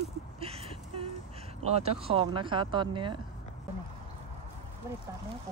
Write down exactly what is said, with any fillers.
รอเจ้าของนะคะตอนนี้ไม่ได้ตัดนะ